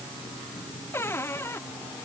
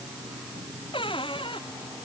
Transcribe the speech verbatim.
(no speech)